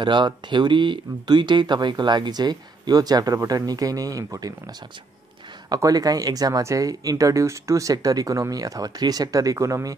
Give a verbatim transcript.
र theory दुईटै तपाईको लागि चाहिँ यो च्याप्टरबाट निकै नै इम्पोर्टेन्ट हुन सक्छ। कहिलेकाहीँ एक्जाममा चाहिँ इन्ट्रोड्युस टु सेक्टर इकोनोमी अथवा थ्री सेक्टर इकोनोमी